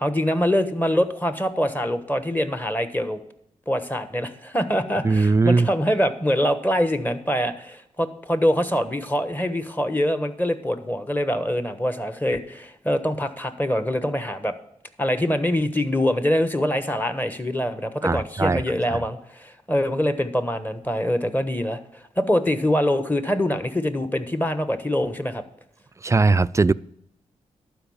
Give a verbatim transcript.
เอาจริงนะมันเลิกมันลดความชอบประวัติศาสตร์ลงตอนที่เรียนมหาลัยเกี่ยวกับประวัติศาสตร์เนี่ยนะ อืมันทำมให้แบบเหมือนเราใกล้สิ่งนั้นไปอ่ะพอพอโดเขาสอนวิเคราะห์ให้วิเคราะห์เยอะมันก็เลยปวดหัวก็เลยแบบเออหนังประวัติศาสตร์เคยเออต้องพักๆไปก่อนก็เลยต้องไปหาแบบอะไรที่มันไม่มีจริงดูอะมันจะได้รู้สึกว่าไร้สาระหน่อยชีวิตเรานะเพราะแต่อ่าก่อนเครีใช่ยดมาเยอะแล้ใช่วมั้งเออมันก็เลยเป็นประมาณนั้นไปเออแต่ก็ดีแล้วแล้วปกติคือวาโลคือถ้าดูหนังนี่คือจะดูเป็นที่บ้านมากกว่าที่โรงใช่ไหมครับใช่ครับจะดู